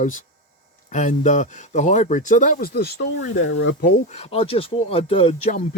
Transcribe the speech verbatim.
and uh, the hybrid. So that was the story there, uh, Paul. I just thought I'd uh, jump